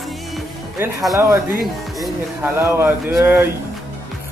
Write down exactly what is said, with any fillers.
ايه الحلاوه دي؟ ايه الحلاوه دي؟